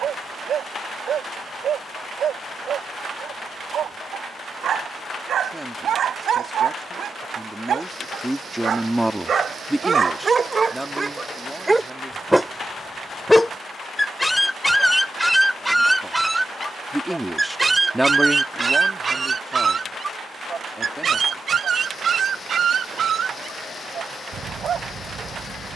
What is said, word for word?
Constructed on the most approved German model, the English, numbering one hundred The English, numbering one hundred thousand, a benefit.